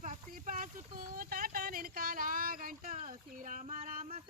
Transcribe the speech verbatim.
పత్తి పాసుపు తాత వెనకాల గంట శ్రీరామ రామ